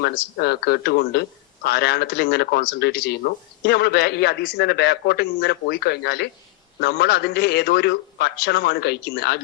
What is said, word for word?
മനസ് കേട്ടുകൊണ്ട് പാരായണത്തിൽ ഇങ്ങനെ കോൺസെൻട്രേറ്റ് ചെയ്യുന്നു. ഇനി നമ്മൾ ഈ ഹദീസിൽ തന്നെ ബാക്കോട്ട് ഇങ്ങനെ പോയി കഴിഞ്ഞാൽ നമ്മൾ അതിന്റെ ഏതോ ഒരു ഭക്ഷണമാണ് കഴിക്കുന്നത്. ആ